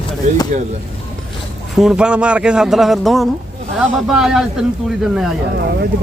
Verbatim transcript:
ਸਹੀ ਗੱਲ ਹੈ ਫੋਨ ਫਾਨ ਮਾਰ ਕੇ ਸੱਦ ਲਾ ਫਿਰ ਦੋਵਾਂ ਨੂੰ ਆ ਬਾਬਾ ਆ ਜਾ ਤੈਨੂੰ ਤੂੜੀ ਦਿੰਨੇ ਆ ਯਾਰ